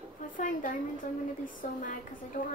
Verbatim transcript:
If I find diamonds, I'm gonna be so mad because I don't have